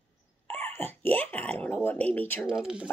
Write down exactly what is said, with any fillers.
Uh, yeah, I don't know what made me turn over the